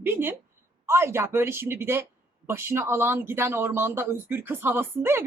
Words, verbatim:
Benim ay ya böyle şimdi bir de başına alan giden ormanda özgür kız havasında ya